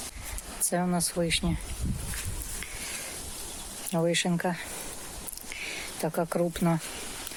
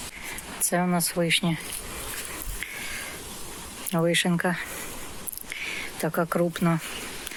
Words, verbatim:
Це у нас вишня. Вишенка. Така крупна.